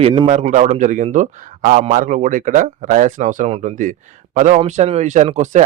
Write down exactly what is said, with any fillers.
ఎన్ని మార్కులు రావడం జరిగిందో ఆ మార్కులు కూడా ఇక్కడ రాయాల్సిన అవసరం ఉంటుంది. పదవ అంశాన్ని విషయానికి వస్తే